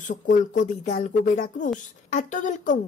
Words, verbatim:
Socolco de Hidalgo, Veracruz, a todo el Congreso